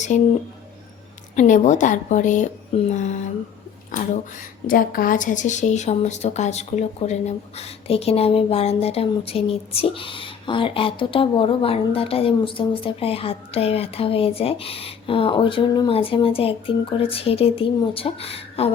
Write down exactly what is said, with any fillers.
নেব। তারপরে আরও যা কাজ আছে সেই সমস্ত কাজগুলো করে নেব। তো এখানে আমি বারান্দাটা মুছে নিচ্ছি। আর এতটা বড় বারান্দাটা যে মুছতে মুছতে প্রায় হাতটায় ব্যথা হয়ে যায়, ওই জন্য মাঝে মাঝে একদিন করে ছেড়ে দিই মোছা।